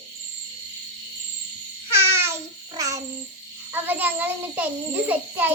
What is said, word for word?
hi friends, അപ്പൊ ഞങ്ങൾ ഇന്ന് ടെന്റ് സെറ്റ് ആയി